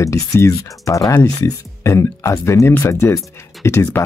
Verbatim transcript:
the disease paralysis, and as the name suggests, it is